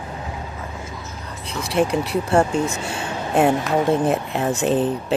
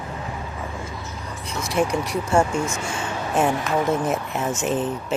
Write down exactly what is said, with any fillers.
She's taken two puppies and holding it as a